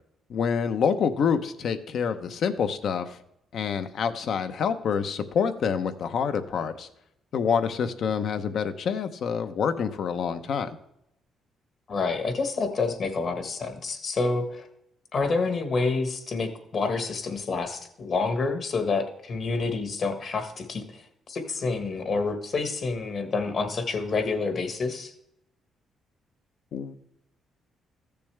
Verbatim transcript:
When local groups take care of the simple stuff and outside helpers support them with the harder parts, the water system has a better chance of working for a long time. Right, I guess that does make a lot of sense. So, are there any ways to make water systems last longer so that communities don't have to keep fixing or replacing them on such a regular basis?